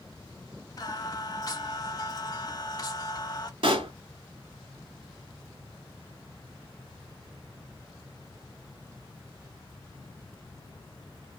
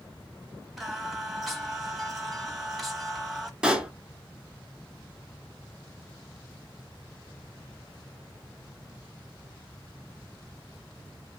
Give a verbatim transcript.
(no speech)